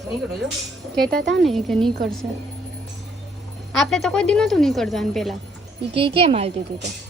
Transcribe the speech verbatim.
નીકળો જો કહેતા હતા ને કે નીકળશે. આપણે તો કોઈ દી નહોતું નીકળતું આને પહેલાં. એ કે કેમ હાલતી હતી તો